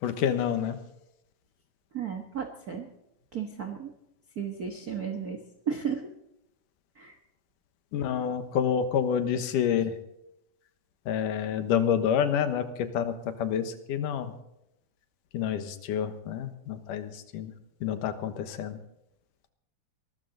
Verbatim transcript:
Por que não, né? É, pode ser. Quem sabe se existe mesmo isso. Não, como, como eu disse, é, Dumbledore, né? Não é porque tá na tua cabeça que não, que não existiu, né? Não tá existindo, que não tá acontecendo.